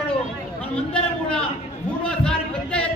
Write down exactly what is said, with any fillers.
మనమందరం కూడా మూడోసారి పెద్ద